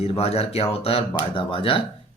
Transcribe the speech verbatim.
बाजार क्या होता है और वायदा बाजार